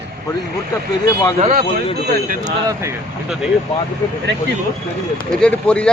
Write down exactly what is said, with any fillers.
ফরিদপুরটা পেরিয়ে বাগেরহাট থেকে এটা কি এটা পরিযায়ী